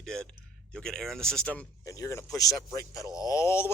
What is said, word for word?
did, you'll get air in the system, and you're going to push that brake pedal all the way